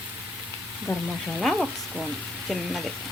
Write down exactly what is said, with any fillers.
గరం మసాలా ఒక స్పూన్ చిన్నది,